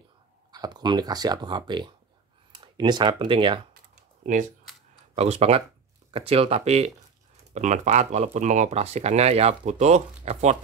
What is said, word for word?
alat komunikasi atau H P. Ini sangat penting ya. Ini bagus banget, kecil tapi bermanfaat, walaupun mengoperasikannya ya butuh effort